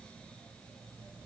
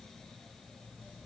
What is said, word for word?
(no speech)